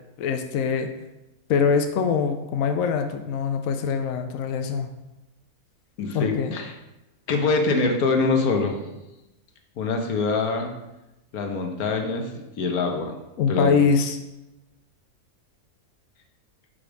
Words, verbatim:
Este, pero es como, como algo de la natu- no, no puede ser de la naturaleza. ¿Por Sí. qué? ¿Qué puede tener todo en uno solo? Una ciudad, las montañas y el agua. Un Pero país,